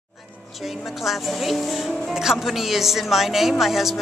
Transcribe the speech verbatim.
I'm Jane McClafferty. The company is in my name. My husband